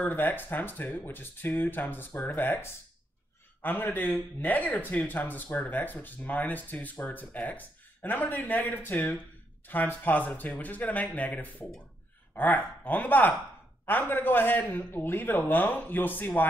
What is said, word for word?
root of x times two, which is two times the square root of x. I'm going to do negative two times the square root of x, which is minus two square roots of x. And I'm going to do negative two times positive two, which is going to make negative four. All right, on the bottom, I'm going to go ahead and leave it alone. You'll see why